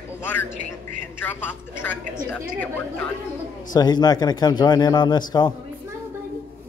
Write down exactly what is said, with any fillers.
a water tank and drop off the truck and stuff to get worked on. So he's not going to come join in on this call?